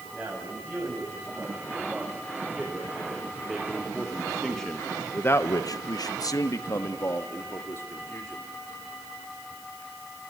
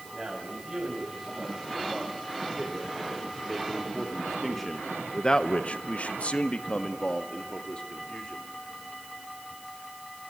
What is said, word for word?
Now, in dealing with make an important distinction, without which we should soon become involved in hopeless confusion.